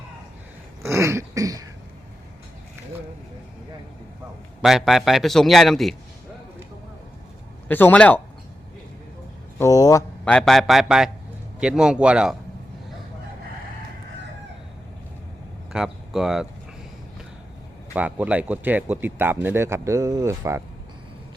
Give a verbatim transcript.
ไปไปไปไปส่งยายน้ำตีไปส่งมาแล้วโอ้ไปไปไปไปเจ็ดโมงกว่าแล้วครับก็ฝากกดไลค์กดแชร์กดติดตามเด้อครับเด้อฝาก